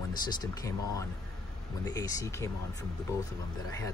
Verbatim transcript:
when the system came on, when the A C came on from the both of them, that I had